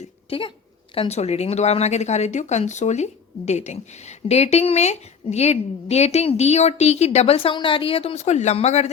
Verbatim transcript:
ठीक है, कंसोलिडेटिंग। मैं दोबारा बना के दिखा देती हूँ, कंसोलिडेटिंग। डेटिंग में ये डेटिंग डी और टी की डबल साउंड आ रही है, तुम इसको लंबा कर